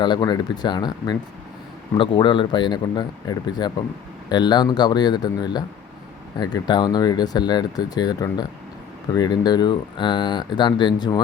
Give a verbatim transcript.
ഒരാളെ കൊണ്ട് എടുപ്പിച്ചാണ്, മീൻസ് നമ്മുടെ കൂടെയുള്ളൊരു പയ്യനെ കൊണ്ട് എടുപ്പിച്ചത്. അപ്പം എല്ലാം ഒന്നും കവർ ചെയ്തിട്ടൊന്നുമില്ല, കിട്ടാവുന്ന വീഡിയോസ് എല്ലാം എടുത്ത് ചെയ്തിട്ടുണ്ട്. ഇപ്പോൾ വീടിൻ്റെ ഒരു ഇതാണ് രഞ്ജുമോൻ.